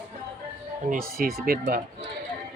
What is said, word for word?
อันนี้สี่สิบเอ็ดบาท